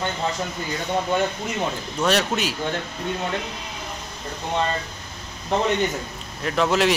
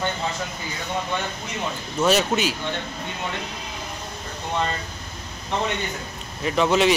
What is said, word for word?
Version three, এটা তোমার দু হাজার কুড়ির মডেল। দু হাজার কুড়ি দু হাজার কুড়ির মডেল, এটা তোমার ডবল এবিএস। এটা ডবল এবিএস।